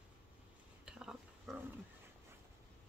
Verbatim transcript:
top from